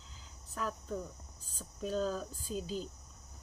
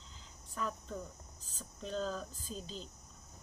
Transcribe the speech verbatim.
Satu, spill C D.